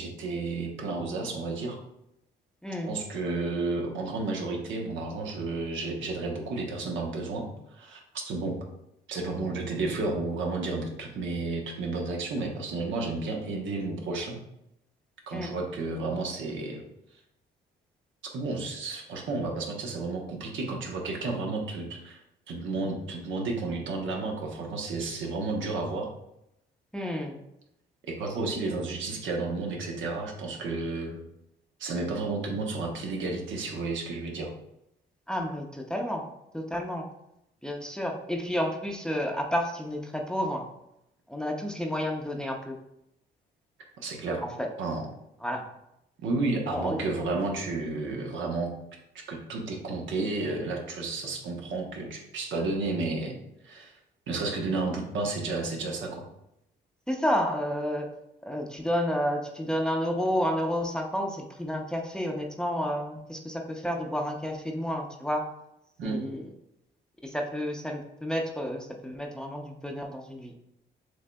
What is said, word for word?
J'étais plein aux as, on va dire. Je Mmh. pense que en grande majorité, mon argent, je j'ai j'aiderais beaucoup les personnes dans le besoin. Parce que bon, c'est pas pour me jeter des fleurs ou vraiment dire de toutes mes toutes mes bonnes actions, mais personnellement, j'aime bien aider mon prochain quand je Mmh. vois que vraiment c'est parce que bon, c franchement, on va pas se mentir, c'est vraiment compliqué quand tu vois quelqu'un vraiment te te te deman te demander qu'on lui tende la main, quoi. Franchement, c'est c'est vraiment dur à voir Mmh. et parfois aussi les injustices qu'il y a dans le monde et cetera, je pense que ça met pas vraiment tout le monde sur un pied d'égalité, si vous voyez ce que je veux dire. Ah mais totalement, totalement, bien sûr. Et puis en plus, heu, à part si on est très pauvre, on a tous les moyens de donner un peu, C'est clair. en fait. Enfin, Voilà. oui, oui, à moins que Donc vraiment tu vraiment que que tout est compté, heu, là, tu vois, ça se comprend que tu puisses pas donner, mais ne serait-ce que donner un bout de pain, c'est déjà c'est déjà ça, quoi. c'est ça, heu heu, tu donnes, heu, tu donnes un euro, un euro cinquante, c'est le prix d'un café. Honnêtement, heu, qu'est-ce que ça peut faire de boire un café de moins, tu vois? Mmh. C'est et ça peut ça peut mettre, heu, ça peut mettre vraiment du bonheur dans une vie.